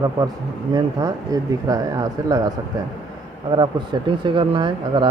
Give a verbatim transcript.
Purse main था ये दिख रहा है, यहाँ से लगा सकते हैं। अगर आपको सेटिंग से करना है, अगर